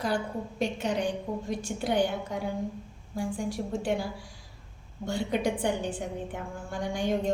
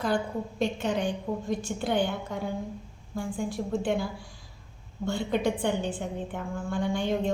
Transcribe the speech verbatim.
काळ खूप बेकार आहे, खूप विचित्र आहे. कारण माणसांची बुद्धी ना भरकटत चालली सगळी. त्यामुळं मला नाही योग्य